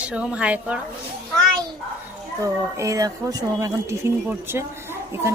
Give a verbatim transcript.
Soham high কর। তো এই দেখো সোহম এখন টিফিন করছে। এখানে